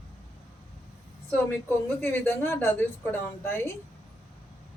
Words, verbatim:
So మీకు కొంగుకి ఈ విధంగా డజిల్స్ కూడా ఉంటాయి.